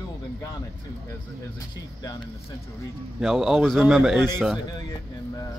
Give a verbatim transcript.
In Ghana too, as a, as a chief down in the central region. Yeah, I'll always remember Asa. Asa Hilliard and uh,